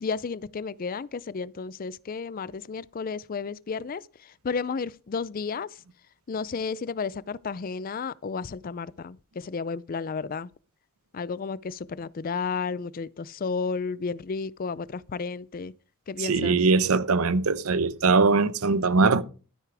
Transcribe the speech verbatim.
días siguientes que me quedan, que sería entonces que martes, miércoles, jueves, viernes. Podríamos ir dos días. No sé si te parece a Cartagena o a Santa Marta, que sería buen plan, la verdad. Algo como que súper natural, mucho sol, bien rico, agua transparente. ¿Qué piensas? Sí, exactamente. O sea, yo he estado en Santa Marta